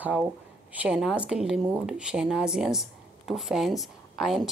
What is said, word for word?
how Shehnaz Gill removed Shehnazians to fans. I am